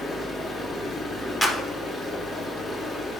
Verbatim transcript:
(no speech)